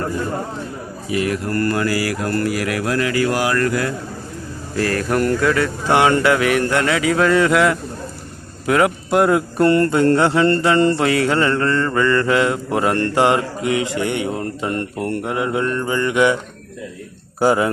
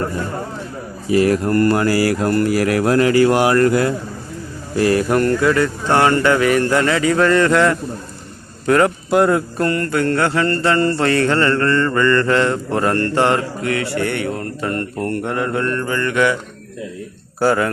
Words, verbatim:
ஏகம் அநேகம் இறைவனடி வாழ்க, வேகம் கெடுத்தாண்ட வேந்தனடி வெல்க, பிறப்பருக்கும் பிங்ககன் தன் பொய்கலர்கள் வெல்க, புறந்தார்க்கு சேயோன் தன் பூங்கலர்கள் வெல்க, கரங்